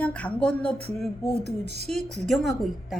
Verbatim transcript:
그냥 강 건너 불 보듯이 구경하고 있다.